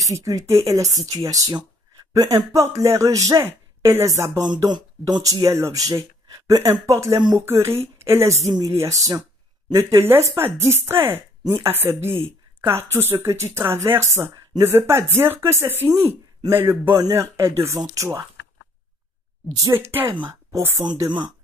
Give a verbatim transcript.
difficultés et les situations, peu importe les rejets et les abandons dont tu es l'objet, peu importe les moqueries et les humiliations. Ne te laisse pas distraire ni affaiblir, car tout ce que tu traverses ne veut pas dire que c'est fini, mais le bonheur est devant toi. Dieu t'aime profondément